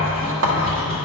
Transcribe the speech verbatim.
(no speech)